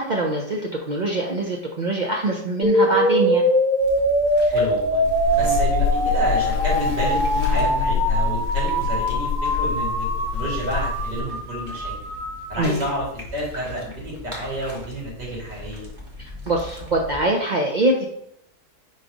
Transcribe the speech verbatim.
حتى لو نزّلت تكنولوجيا نزلت تكنولوجيا أحدث منها بعدين يعني. حلو والله، بس بيبقى في كده شركات بتبالغ في الدعاية بتاعتها وتخلّي المزارعين يفتكروا إن التكنولوجيا بقى هتحل لهم كل المشاكل، فأنا عايز إمم. أعرف إزاي أفرّق بين الدعاية وبين النتايج الحقيقية؟ بُص، هو الدعاية الحقيقية دي